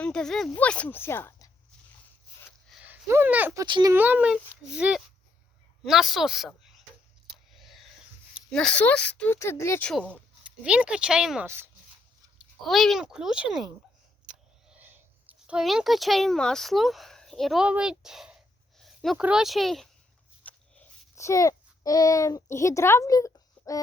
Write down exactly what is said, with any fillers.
ем те зет вісімдесят. Ну, почнемо ми з насоса. Насос тут для чого? Він качає масло. Коли він включений, то він качає масло і робить, ну, коротше, це е, гідравлік,